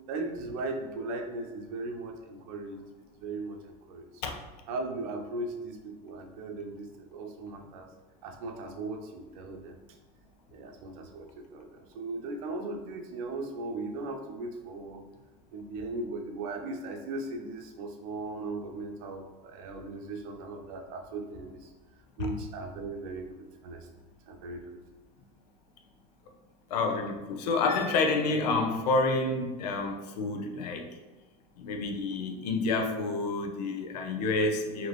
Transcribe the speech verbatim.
That is why the politeness is very much encouraged. It's very much encouraged. So how you approach these people and tell them this thing also matters as much as what you tell them. Yeah, as much as what you tell them. So you can also do it in your own small way. You don't have to wait for maybe anybody. But at least I still see these small, small non-governmental uh, organizations and all of that are so doing this, which are very, very good. Honestly, which are very good. Oh, really cool. So have you tried any um foreign um food like maybe the India food, the uh, U S meal?